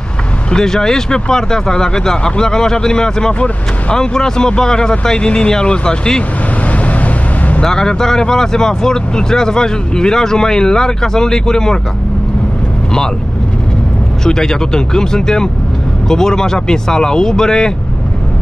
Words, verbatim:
Tu deja ești pe partea asta, dacă, da, acum dacă nu așteaptă nimeni la semafor, am curaj să mă bag așa să tai din linialul ăsta, știi? Dacă aștepta careva la semafor, tu trebuia să faci virajul mai în larg ca să nu le iei cu remorca. Mal. Și uite aici tot în câmp suntem. Coborâm așa prin sala Ubre.